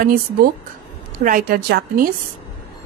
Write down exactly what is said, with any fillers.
Japanese book, writer Japanese.